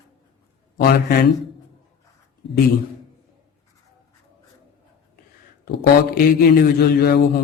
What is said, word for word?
और hand D. तो Kock ए की इंडिविजुअल जो है वो